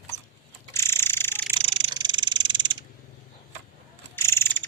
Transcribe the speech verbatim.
(no speech)